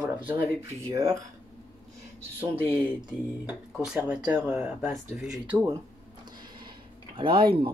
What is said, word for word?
Voilà, vous en avez plusieurs. Ce sont des, des conservateurs à base de végétaux. Hein. Voilà, il me manque